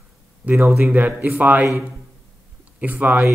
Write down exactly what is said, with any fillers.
They now think that if I if I